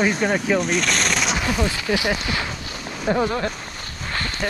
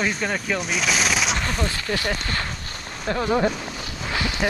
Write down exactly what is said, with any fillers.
He's gonna kill me. Oh shit. That was